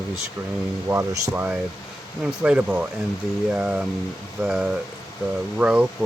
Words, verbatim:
movie screen, water slide, an inflatable, and the um, the the rope